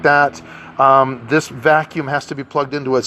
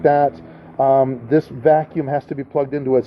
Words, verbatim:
that. Um, this vacuum has to be plugged into a